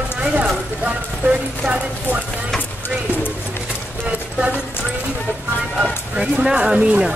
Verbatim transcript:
Tornado is about thirty-seven point nine degrees. It's seven three with a time of three. That's not Amina.